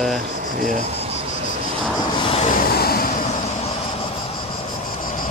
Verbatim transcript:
Uh, yeah.